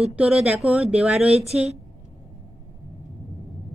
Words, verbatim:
উত্তরও দেখো দেওয়া রয়েছে।